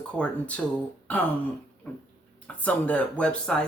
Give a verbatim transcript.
according to um, some of the websites